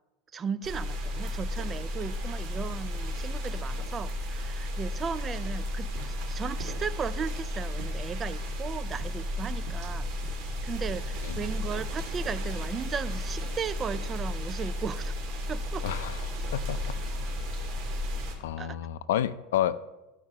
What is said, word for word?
젊진 않았거든요. 저처럼 애도 있고 막 이런 친구들이 많아서 이제 처음에는 그 저랑 비슷할 거라고 생각했어요. 왜냐면 애가 있고 나이도 있고 하니까. 근데 웬걸 파티 갈 때는 완전 십 대 걸처럼 옷을 입고 오더라고요. 아. 아니 아